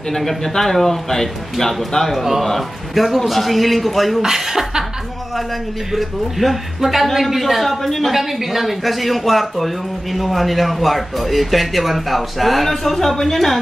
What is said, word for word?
Tinanggap niya tayo, kahit gago tayo, oh. Diba? Gago, diba? Sisingilin ko kayo. Anong akala nyo, libre to? Magkano yung bill na? Magkano yung bill namin? Kasi yung kwarto, yung kinuha nilang kwarto, eh, twenty-one thousand. Ano lang sa usapan niya na?